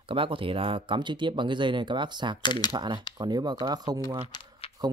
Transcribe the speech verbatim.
các bác có thể là cắm trực tiếp bằng cái dây này, các bác sạc cho điện thoại này. Còn nếu mà các bác không không